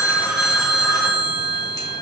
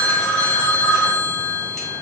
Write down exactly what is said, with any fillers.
(no speech)